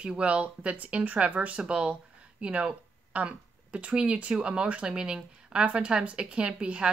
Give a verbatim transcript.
if you will, that's intraversible, you know, um, between you two emotionally, meaning oftentimes it can't be hashed